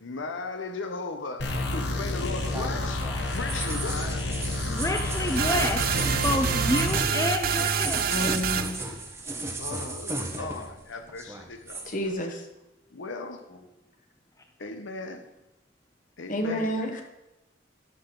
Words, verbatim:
Mighty Jehovah, may the Lord bless, richly bless, richly bless both you and your family. Oh, have mercy. Jesus. Well, amen. Amen. Amen.